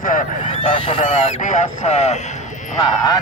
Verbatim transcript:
Saudara Dias. Nah,